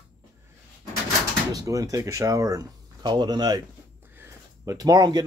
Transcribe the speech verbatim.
just go in and take a shower and call it a night. But tomorrow I'm getting